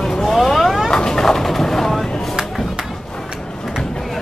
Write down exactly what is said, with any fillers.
One.